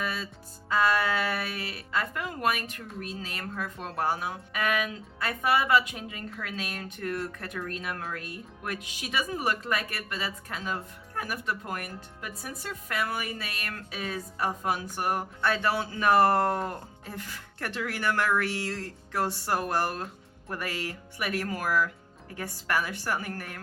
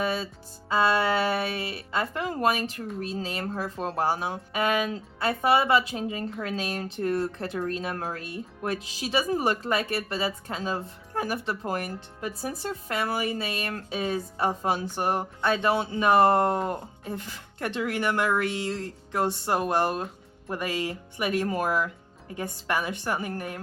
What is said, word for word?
I, I've been wanting to rename her for a while now, and I thought about changing her name to Katerina Marie, which she doesn't look like it, but that's kind of kind of the point. But since her family name is Alfonso, I don't know if Katerina Marie goes so well with a slightly more, I guess, Spanish sounding name.